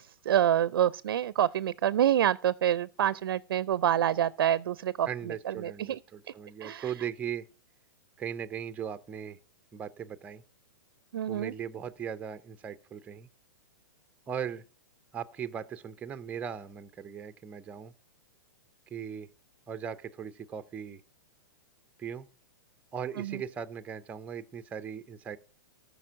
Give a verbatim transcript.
अ, उसमें coffee maker में, या तो फिर पाँच मिनट में उबाल आ जाता है दूसरे कॉफ़ी मेकर अंडरस्टूड, में भी। अंडरस्टूड समझ गया। तो देखिए, कहीं न कहीं जो आपने बातें बताई, हुँ, वो मेरे हुँ। लिए बहुत ही ज़्यादा इंसाइटफुल रहीं और आपकी बातें सुन के ना मेरा मन कर गया है कि मैं जाऊँ कि और जाके थोड़ी-सी कॉफ़ी पीऊँ और हुँ, इसी हुँ। के साथ मैं कहना चाहूँगा इतनी सारी इनसाइट